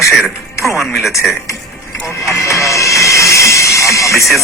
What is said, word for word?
প্রমাণ মিলেছে। বিসিএস